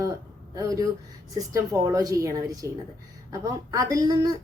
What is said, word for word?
ഒരു system follow ചെയ്യാണ് അവർ ചെയ്യുന്നത്. അപ്പം അതിൽ നിന്ന്